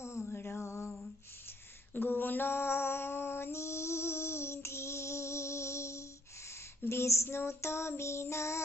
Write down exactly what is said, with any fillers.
গুণনিধি Vishnu তবিনা